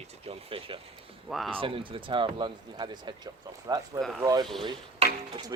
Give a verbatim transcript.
to John Fisher. Wow. He sent him to the Tower of London and had his head chopped off. So that's where wow. the rivalry between